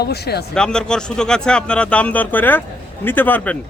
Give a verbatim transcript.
অবশ্যই আছে, দাম দর করার সুযোগ আছে, আপনারা দাম দর করে নিতে পারবেন।